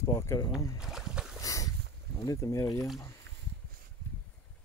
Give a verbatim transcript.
Bakare, va? Ja, lite mer att ge.